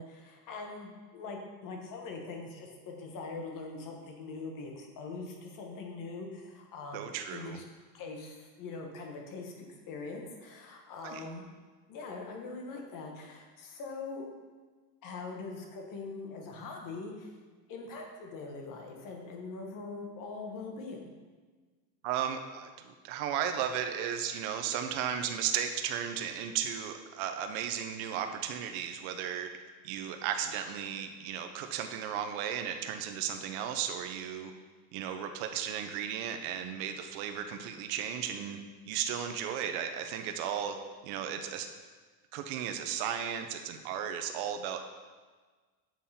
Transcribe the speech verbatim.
And like, like so many things, just the desire to learn something new, be exposed to something new. So Um, in true. this case, you know, kind of a taste experience. Right. Um, yeah, I really like that. So, how does cooking as a hobby impact your daily life and, and your overall well being? Um, uh, t How I love it is, you know, sometimes mistakes turn to into, uh, amazing new opportunities, whether you accidentally, you know, cook something the wrong way and it turns into something else, or you, you know, replaced an ingredient and made the flavor completely change and you still enjoy it. I I think it's all, you know, it's a s cooking is a science, it's an art, it's all about